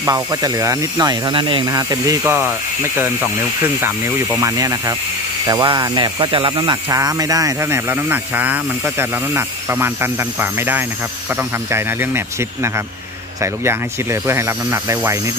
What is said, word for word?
เบาก็จะเหลือนิดหน่อยเท่านั้นเองนะฮะเต็มที่ก็ไม่เกินสองนิ้วครึ่งสามนิ้วอยู่ประมาณนี้นะครับแต่ว่าแหนบก็จะรับน้ำหนักช้าไม่ได้ถ้าแหนบรับน้ำหนักช้ามันก็จะรับน้ำหนักประมาณตันตันกว่าไม่ได้นะครับก็ต้องทำใจนะเรื่องแหนบชิดนะครับใส่ลูกยางให้ชิดเลยเพื่อให้รับน้ำหนักได้ไวนิด